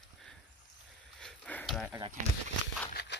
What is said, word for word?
Right, I got ten.